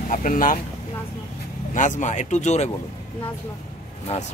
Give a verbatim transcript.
আপনার নাম? নাজমা। নাজমা, একটু জোরে বলুন। নাজমা। নাজমা।